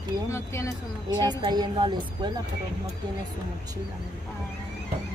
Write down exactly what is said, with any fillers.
tiene. No tiene su mochila. Ella está yendo a la escuela, pero no tiene su mochila. Ah.